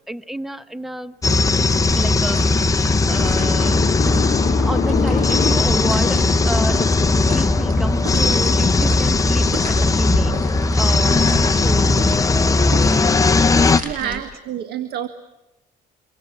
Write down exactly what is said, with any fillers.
in in a in a like a uh, on the time if you avoid uh, sleep will come to like you can sleep effectively uh, so Yeah, actually, and talk